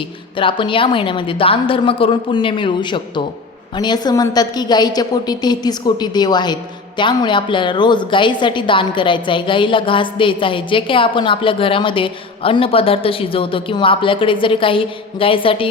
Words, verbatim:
तर आपण या महिन्यामध्ये दानधर्म करून पुण्य मिळवू शकतो. आणि असं म्हणतात की गाईच्या पोटी तेहतीस कोटी देव आहेत, त्यामुळे आपल्याला रोज गाईसाठी दान करायचं आहे, गाईला घास द्यायचा आहे. जे काही आपण आपल्या घरामध्ये अन्नपदार्थ शिजवतो किंवा आपल्याकडे जरी काही गाईसाठी